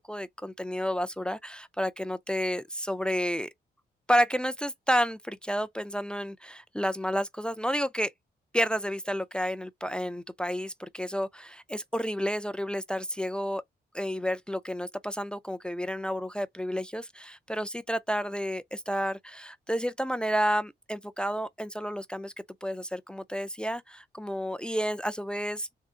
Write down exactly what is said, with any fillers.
poco de contenido basura para que no te sobre para que no estés tan friqueado pensando en las malas cosas. No digo que pierdas de vista lo que hay en el pa en tu país, porque eso es horrible, es horrible estar ciego, eh, y ver lo que no está pasando, como que vivir en una burbuja de privilegios, pero sí tratar de estar, de cierta manera, enfocado en solo los cambios que tú puedes hacer, como te decía, como y es a su vez